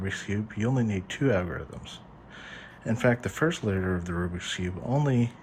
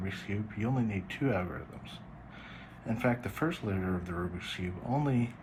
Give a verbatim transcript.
Rubik's Cube, you only need two algorithms. In fact, the first letter of the Rubik's Cube only